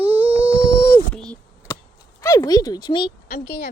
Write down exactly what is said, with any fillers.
Hey, what are you doing to me? I'm getting a